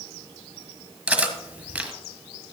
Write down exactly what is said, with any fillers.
(no speech)